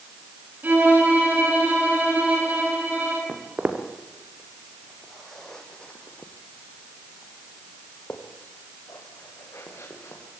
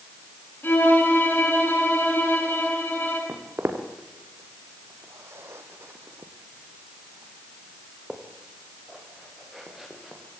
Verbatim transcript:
(no speech)